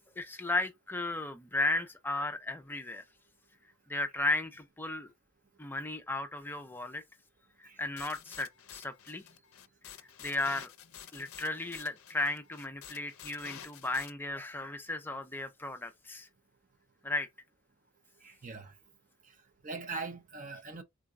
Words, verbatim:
It's like uh, brands are everywhere. They are trying to pull money out of your wallet, and not sut- subtly. They are literally li- trying to manipulate you into buying their services or their products. Right? Yeah, like I, uh, I know